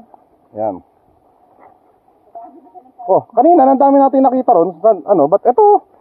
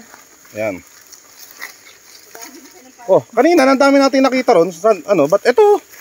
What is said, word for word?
Yan. Oh, kanina ang dami natin nakita ron. Ano, but eto,